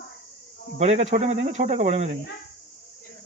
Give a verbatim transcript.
बड़े का छोटे में देंगे, छोटे का बड़े में देंगे?